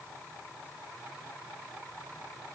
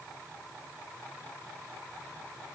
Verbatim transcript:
(no speech)